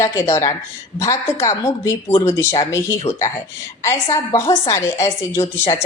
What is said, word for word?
के दौरान भक्त का मुख भी पूर्व दिशा में ही होता है। ऐसा बहुत सारे ऐसे ज्योतिषाचार्य